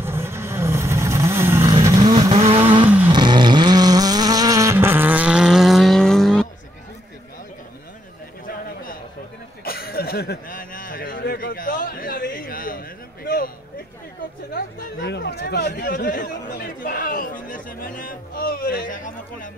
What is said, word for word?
Mira, marcha atrás.